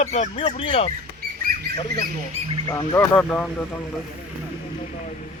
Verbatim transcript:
மீன் பிடிக்கலாம்.